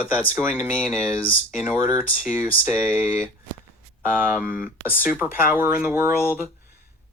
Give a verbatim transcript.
what that's going to mean is in order to stay um, a superpower in the world,